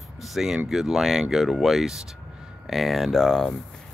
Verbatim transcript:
seeing good land go to waste. And um,